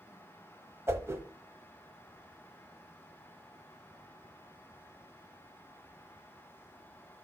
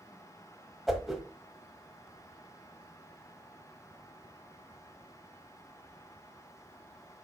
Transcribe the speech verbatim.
(no speech)